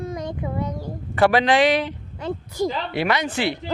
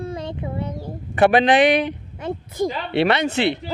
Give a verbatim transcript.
મને ખબર નહીં. ખબર નહીં? હિમાંશી.